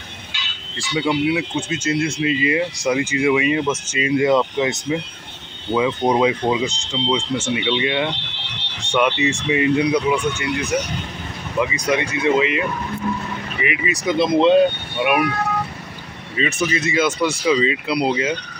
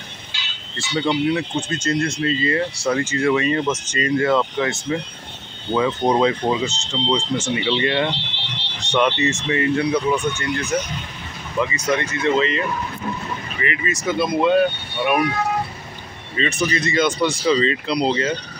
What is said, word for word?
इसमें कंपनी ने कुछ भी चेंजेस नहीं किए हैं, सारी चीज़ें वही हैं, बस चेंज है आपका इसमें वो है फोर बाई फोर का सिस्टम, वो इसमें से निकल गया है। साथ ही इसमें इंजन का थोड़ा सा चेंजेस है, बाकी सारी चीज़ें वही है। वेट भी इसका कम हुआ है, अराउंड डेढ़ सौ के जी के आसपास इसका वेट कम हो गया है।